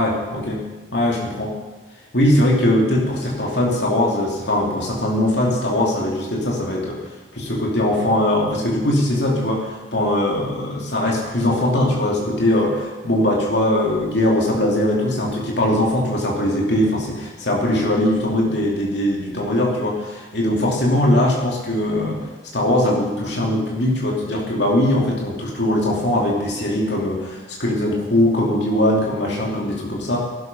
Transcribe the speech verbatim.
Ouais, ok. Ouais, je comprends. Oui, c'est vrai que peut-être pour certains fans Star Wars, euh, enfin pour certains non-fans Star Wars, ça va être juste être ça, ça va être euh, plus ce côté enfant. euh, parce que du coup, si c'est ça, tu vois, bon, euh, ça reste plus enfantin, tu vois, ce côté, euh, bon bah tu vois, euh, guerre au sable laser et tout, c'est un truc qui parle aux enfants, tu vois, c'est un peu les épées, enfin c'est c'est un peu les chevaliers du temps, moderne- des, des- des- du temps moderne, tu vois. Et donc forcément, là, je pense que euh, Star Wars a voulu toucher un autre public, tu vois, te dire que bah oui, en fait, on touche toujours les enfants avec des séries comme euh, Skeleton Crew, comme Obi-Wan, comme machin, comme des trucs comme ça.